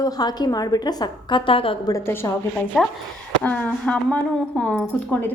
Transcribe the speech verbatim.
ಹಾಕಿ ಮಾಡಿಬಿಟ್ರೆ ಸಖತ್ತಾಗಿ ಆಗಿಬಿಡುತ್ತೆ ಶಾವಿಗೆ ಪಾಯಸ. ಅಮ್ಮನೂ ಕೂತ್ಕೊಂಡಿದ್ರು.